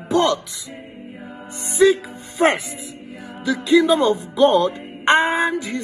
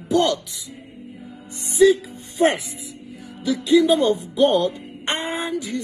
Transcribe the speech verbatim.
But seek first the kingdom of God and his